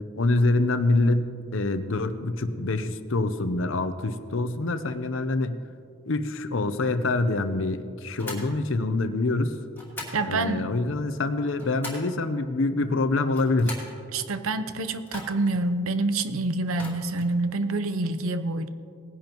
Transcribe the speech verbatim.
on üzerinden millet e, dört buçuk beş üstü olsun der, altı üstü olsun der. Sen genelde hani üç olsa yeter diyen bir kişi olduğun için onu da biliyoruz. Ya ben Ee, o yüzden hani sen bile beğenmediysen bir, büyük bir problem olabilir. işte ben tipe çok takılmıyorum. Benim için ilgi vermesi önemli. Beni böyle ilgiye boğuyor.